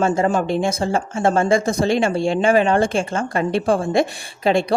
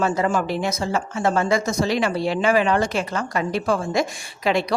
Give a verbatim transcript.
மந்திரம் அப்படின்னே சொல்லலாம். அந்த மந்திரத்தை சொல்லி நம்ம என்ன வேணாலும் கேட்கலாம், கண்டிப்பாக வந்து கிடைக்கும்.